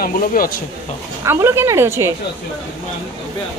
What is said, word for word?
ଆମ୍ବୁଲ ବି ଅଛି ଆମ୍ବୁଲ କେନାଡେ ଅଛି